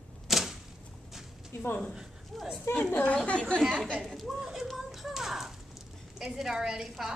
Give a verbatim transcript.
Yvonne, what? Stand up. What happened? Well, it won't pop. Is it already popped?